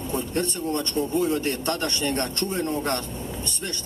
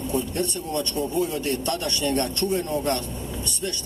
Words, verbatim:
kod Hercegovačkog vojvode tadašnjega čuvenoga sveštenika